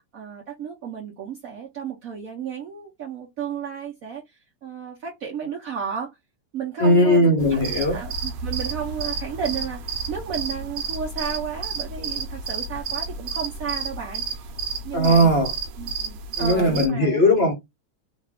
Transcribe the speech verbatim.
ờ, đất nước của mình cũng sẽ trong một thời gian ngắn, trong một tương lai sẽ, ờ, phát triển bằng nước họ. Mình không, ơ, Ừm, mình khẳng định hiểu. là mình mình không, ơ, khẳng định rằng là nước mình đang thua xa quá, bởi vì thật sự xa quá thì cũng không xa đâu bạn. Nhưng mà Ờ, ừm, có nghĩa ờ, là nhưng mình mà hiểu, đúng hông?